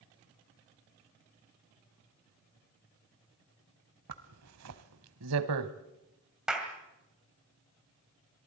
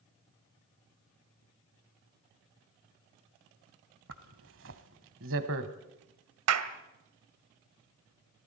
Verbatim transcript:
Zipper.